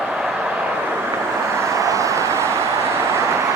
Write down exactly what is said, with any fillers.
(no speech)